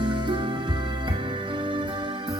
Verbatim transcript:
(no speech)